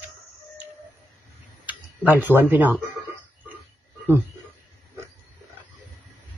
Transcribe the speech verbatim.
บ้านสวนพี่น้องอืม